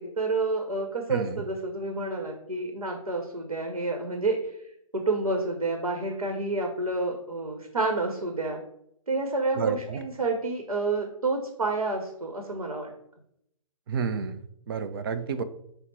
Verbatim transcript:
तर अ, कसं असतं हं. जसं तुम्ही म्हणालात, की नातं असू द्या, हे म्हणजे कुटुंब असू द्या, बाहेर काहीही आपलं अ, स्थान असू द्या, तर ह्या सगळ्या बरोबर. गोष्टींसाठी अ, तोच पाया असतो असं मला वाटतं. हं. बरोबर. अगदी बरोबर.